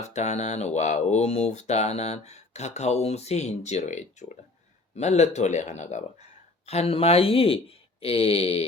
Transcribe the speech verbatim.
taanaan, waa uumuuf taanaan kaka'umsi hin jiru jechuudha. Mallattoolee kana qaba. Kan maayyii